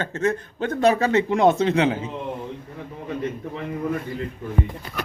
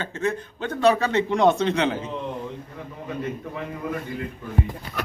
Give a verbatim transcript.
বলছে দরকার নেই, কোনো অসুবিধা নেই।